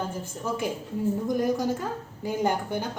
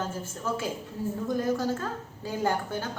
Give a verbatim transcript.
అని చెప్పి ఓకే నువ్వు లేవు కనుక నేను లేకపోయినా